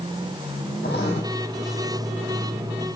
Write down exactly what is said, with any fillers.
(no speech)